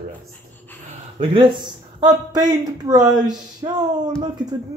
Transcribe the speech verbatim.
Rest. Look at this, a paintbrush. Oh, look at the